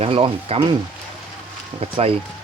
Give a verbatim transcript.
รอเห็นกำมันก็ใส่